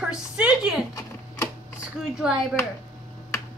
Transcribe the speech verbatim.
precision screwdriver.